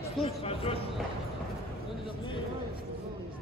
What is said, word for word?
Стой!